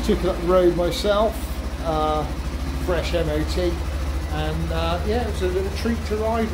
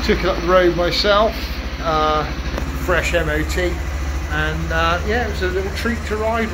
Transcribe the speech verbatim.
Took it up the road myself, uh, fresh M O T, and uh, yeah, it was a little treat to ride.